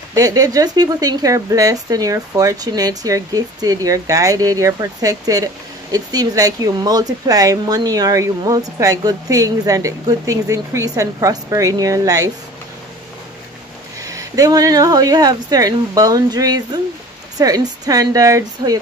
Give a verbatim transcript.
They, they're just people think you're blessed and you're fortunate, you're gifted, you're guided, you're protected. It seems like you multiply money or you multiply good things, and good things increase and prosper in your life. They want to know how you have certain boundaries, certain standards, how you